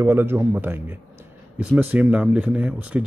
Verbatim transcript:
वाला जो हम बताएंगे, इसमें सेम नाम लिखने हैं, उसके